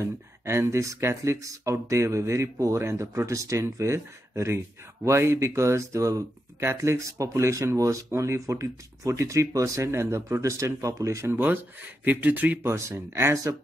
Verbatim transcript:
and these Catholics out there were very poor and the Protestants were rich. Why? Because the Catholics population was only forty, forty-three percent and the Protestant population was fifty-three percent. As the